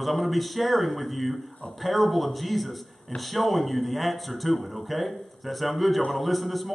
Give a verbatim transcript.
I'm going to be sharing with you a parable of Jesus and showing you the answer to it, okay? Does that sound good? Y'all want to listen this morning?